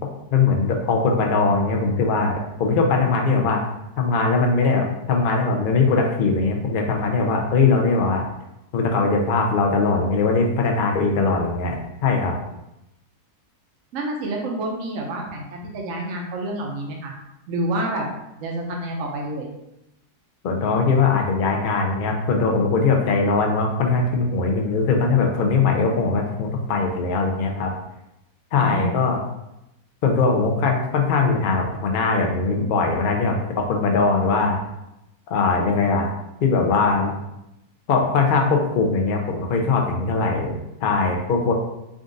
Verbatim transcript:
มันเหมือนพอคนมาดองเนี่ยผมรู้สึกว่าผมไม่ชอบการทำงานที่แบบว่าทำงานแล้วมันไม่ได้แบบทำงานแล้วแบบมันไม่ productive อย่างเงี้ยผมอยากทำงานที่แบบว่าเอ้ยเราได้แบบว่ามีศักยภาพเราตลอดอย่างเงี้ยหรือว่าได้พัฒนาตัวเองตลอดอย่างเงี้ยใช่ครับ นั่นน่ะสิแล้วคุณโบ๊ทมีแบบว่าแผนการที่จะย้ายงานเพราะเรื่องเหล่านี้ไหมคะหรือว่าแบบจะจะทำยังไงต่อไปเลยส่วนตัวก็คิดว่าอาจจะย้ายงานเนี้ยส่วนตัวผมเป็นคนที่แบบใจร้อนว่าค่อนข้างขี้โหยมันรู้สึกว่าถ้าแบบทนไม่ไหวก็คงว่าคงต้องไปอยู่แล้วอะไรเงี้ยครับใช่อ๋อก็ส่วนตัวผมค่อนค่อนข้างมีปัญหากับหัวหน้าแบบนี้บ่อยเวลาที่แบบเอาคนมาดองหรือว่าอ่ายังไงล่ะที่แบบว่าก็ค่อนข้างควบคุมอย่างเงี้ยผมไม่ค่อยชอบอย่างนี้เท่าไหร่ใช่พวก